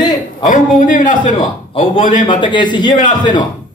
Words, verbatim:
අවබෝධය වෙනස් වෙනවා. අවබෝධයේ මතකයේ සිහිය වෙනස් වෙනවා.